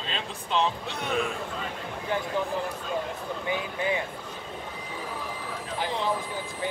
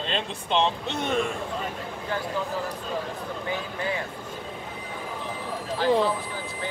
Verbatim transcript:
And the stomp. Ugh. You guys don't know that's the, that's the main man. I thought I was going to